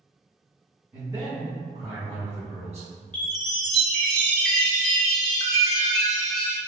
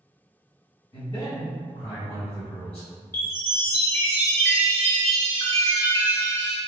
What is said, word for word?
And then, cried one of the girls,